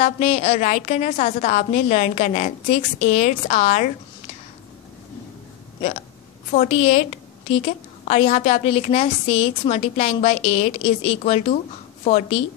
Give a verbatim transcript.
आपने राइट करना है और साथ साथ आपने लर्न करना है। सिक्स एट्स आर फोर्टी एट, ठीक है। और यहाँ पे आपने लिखना है six multiplying by eight is equal to forty